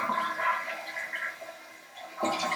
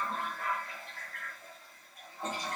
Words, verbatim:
(no speech)